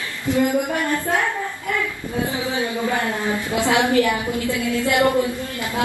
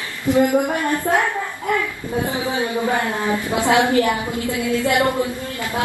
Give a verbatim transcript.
Tumegongana sana eh, na tumegongana, kwa sababu ya kunitengenezea roho nzuri na